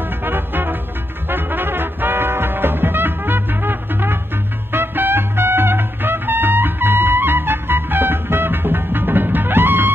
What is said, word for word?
(no speech)